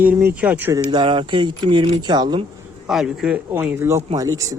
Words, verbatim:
yirmi iki aç şöyle dediler, arkaya gittim yirmi iki aldım. Halbuki on yedi lokma ile ikisi